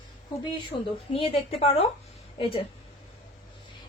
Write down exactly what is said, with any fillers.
খুবই সুন্দর, নিয়ে দেখতে পারো। এই যে